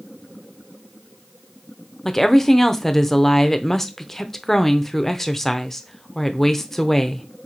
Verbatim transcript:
Like everything else that is alive, it must be kept growing through exercise, or it wastes away.